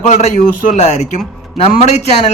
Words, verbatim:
വളരെ യൂസ്ഫുൾ ആയിരിക്കും. നമ്മുടെ ഈ ചാനൽ